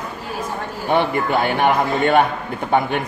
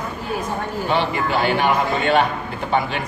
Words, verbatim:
Oh gitu, ayeuna alhamdulillah ditepankeun